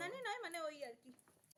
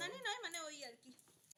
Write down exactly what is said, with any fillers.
জানি নয় মানে ওই আর কি